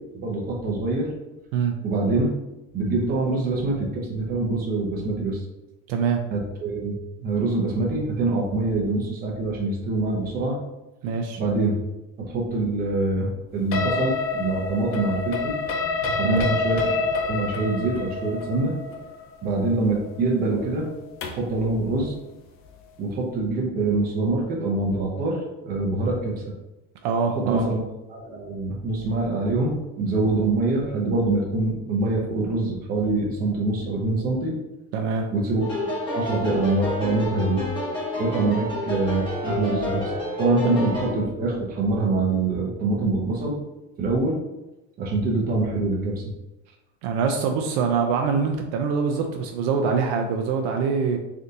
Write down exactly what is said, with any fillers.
برضه خط صغير، مم. وبعدين بتجيب طبعا رز بسمتي، الكبسه دي تعمل رز بسمتي بس. تمام. هت رز بسمتي هتنقعه في ميه نص ساعه كده عشان يستوي معاك بسرعه. ماشي. بعدين هتحط ال- البصل مع الطماطم مع الفلفل، تحمرهم شويه مع شويه زيت او شويه سمنه. بعدين لما يدبلوا كده تحط عليهم الرز، وتحط تجيب من السوبر ماركت او عند العطار آه، بهارات كبسه. اه تحط مثلا اه نص معلقه عليهم، تزودهم ميه لحد برضه ما تكون الميه فوق الرز بحوالي سنتي ونص او اتنين سنتي، تمام. وتسيبه عشر دقايق على بعض تعمل ويطلع معاك آه، احلى رز بس. طبعا انت بتحط الفراخ وتحمرها مع الطماطم والبصل في الاول عشان تدي طعم حلو للكبسه. انا لسه بص، انا بعمل اللي انت بتعمله ده بالظبط، بس بزود عليه حاجه، بزود عليه